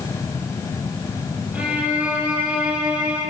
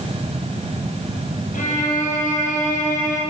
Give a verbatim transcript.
(no speech)